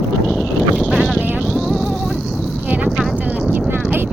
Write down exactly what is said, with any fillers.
บ้านเราแล้วนู่นโอเคนะคะเจอคลิปหน้าเอ้ย